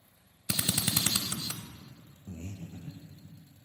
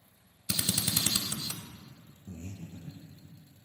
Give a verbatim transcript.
(no speech)